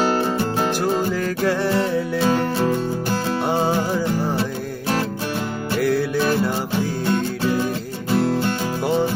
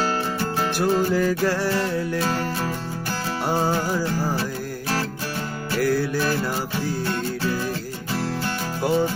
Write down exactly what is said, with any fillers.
চলে গেলে আর হায় এলে না ফিরে।